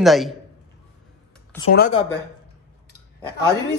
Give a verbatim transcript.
तो सोना कब है आज नहीं